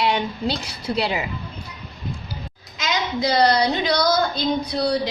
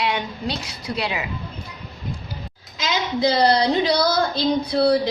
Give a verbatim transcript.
and mix together. Add the noodle into the